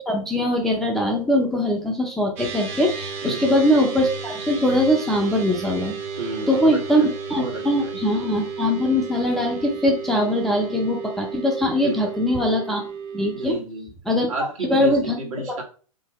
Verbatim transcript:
सब्जियां वगैरह डाल के उनको हल्का सा सौते करके उसके बाद मैं ऊपर से डालती हूँ थोड़ा सा सांबर मसाला। तो वो हम्म, एकदम इतना अच्छा। बढ़िया। हाँ हाँ, सांबर मसाला डाल के फिर चावल डाल के वो पकाती हूँ। बस हाँ, ये ढकने वाला काम नहीं किया। जी जी। अगर मैं आपकी आपकी भी बार वो ढक रेसिपी बड़ी के पक- शानदार